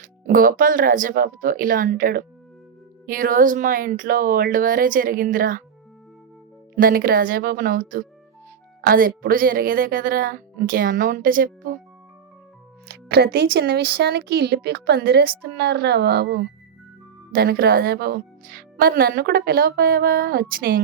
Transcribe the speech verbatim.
గోపాల్ రాజబాబుతో ఇలా అంటాడు, ఈరోజు మా ఇంట్లో వరల్డ్ వారే జరిగిందిరా. దానికి రాజాబాబు నవ్వుతూ, అది ఎప్పుడు జరిగేదే కదరా, ఇంకేమన్నా ఉంటే చెప్పు. ప్రతి చిన్న విషయానికి ఇల్లు పీకి పందిరేస్తున్నారా బాబు. దానికి రాజాబాబు, మరి నన్ను కూడా పిలవపోయావా, వచ్చి నేను